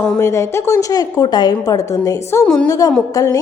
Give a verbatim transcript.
Stove మీద అయితే కొంచెం ఎక్కువ టైం పడుతుంది. సో ముందుగా ముక్కల్ని